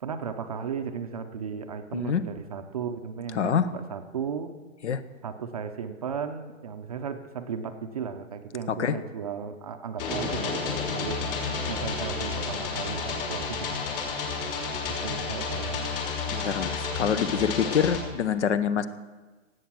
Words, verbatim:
pernah berapa kali, jadi misalnya beli item hmm. lebih dari satu gitu, mungkin yang huh? buka satu yeah. satu saya simpen, yang misalnya saya, saya beli empat biji lah kayak gitu, yang okay. saya jual anggapnya kalau dipikir-pikir dengan caranya Mas